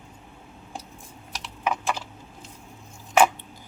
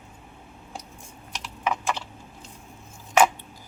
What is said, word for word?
(no speech)